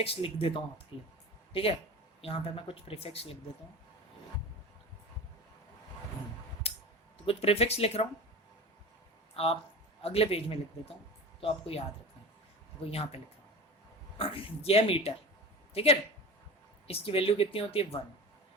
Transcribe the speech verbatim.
Prefix लिख देता हूँ आपके लिए, ठीक है। यहाँ पे मैं कुछ प्रीफिक्स लिख देता हूँ, तो कुछ प्रीफिक्स लिख रहा हूँ, आप अगले पेज में लिख देता हूँ तो आपको याद रखना है। वो यहाँ पे लिख रहा हूँ यह मीटर, ठीक है, इसकी वैल्यू कितनी होती है वन,